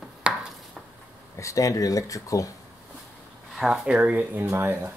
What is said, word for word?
a standard electrical area in my uh,